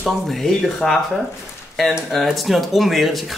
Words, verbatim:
Stand een hele gave. En uh, het is nu aan het omweren, dus ik ga